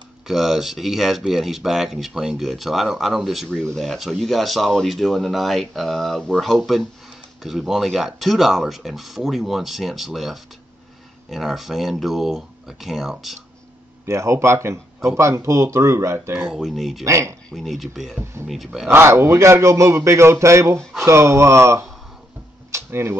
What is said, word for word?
because he has been. He's back and he's playing good. So I don't I don't disagree with that. So you guys saw what he's doing tonight. Uh, we're hoping, because we've only got two dollars and forty-one cents left in our FanDuel account. Yeah, hope I can hope I can pull through right there. Oh, we need you. Man. We need you bad. We need you bad. All right, well, we got to go move a big old table. So, uh, anyway.